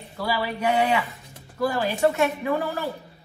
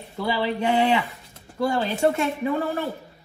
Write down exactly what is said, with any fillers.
Go that way. Yeah, yeah, yeah. Go that way. It's okay. No, no, no.